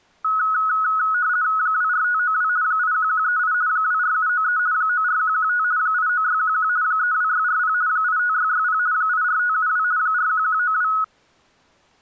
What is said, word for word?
(no speech)